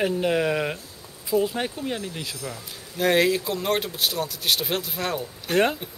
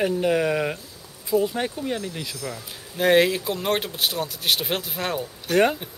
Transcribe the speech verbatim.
En uh, volgens mij kom jij niet, niet zo vaak. Nee, ik kom nooit op het strand. Het is er veel te vuil. Ja?